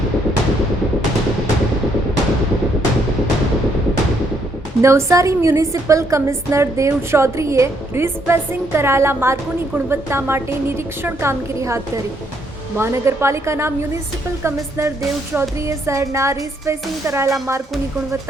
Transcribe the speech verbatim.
Navsari municipal commissioner દેવ ચૌધરીએ રિસ્પેસિંગ કરાયેલા માર્ગોની ગુણવત્તા માટે નિરીક્ષણ કામગીરી હાથ ધરી. મહાનગરપાલિકાના મ્યુનિસિપલ કમિશનર દેવ ચૌધરીએ શહેરના રિસ્પેસિંગ કરાયેલા માર્ગોની ગુણવત્તા